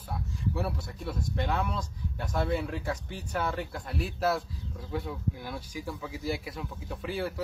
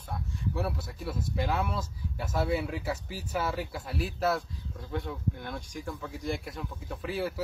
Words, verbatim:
Bueno, pues aquí los esperamos, ya saben, ricas pizzas, ricas alitas, por supuesto en la nochecita un poquito ya que es un poquito frío y todo.